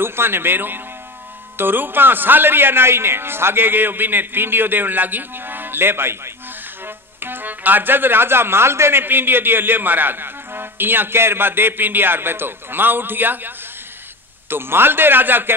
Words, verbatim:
રૂપાને બેરો તો રૂપા સાલરિયા નાઈને સાગે ગયો બીને પીંડીઓ દેવન લાગી. લે ભાઈ આ જદ રાજા માલદે ને પીંડીઓ દિયો. લે મહારાજ અહીંયા કેર બા દે પીંડિયા. બે તો मां उठ गया तो मालदे राजा